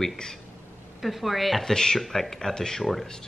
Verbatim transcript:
weeks. Before it... At the, sh like, at the shortest.